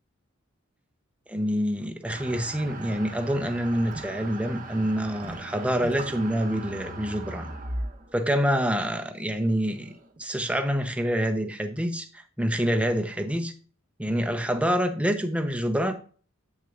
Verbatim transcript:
يعني أخي ياسين، يعني أظن أننا نتعلم أن الحضارة لا تبنى بال- بالجدران. فكما يعني استشعرنا من خلال هذه الحديث من خلال هذا الحديث، يعني الحضارة لا تبنى بالجدران،